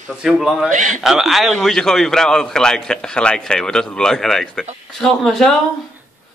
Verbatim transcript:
Dat is heel belangrijk. Ja, maar eigenlijk moet je gewoon je vrouw altijd gelijk, gelijk geven. Dat is het belangrijkste. Ik schrok me zo